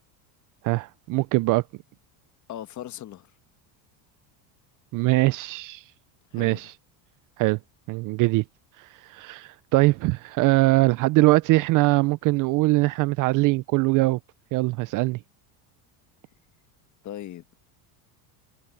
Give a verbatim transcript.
ها ممكن بقى. اه، فرس النهر. ماشي. حلو. ماشي. حلو. جديد. طيب. أه لحد دلوقتي احنا ممكن نقول ان احنا متعادلين، كله جاوب. يلا اسألني. طيب،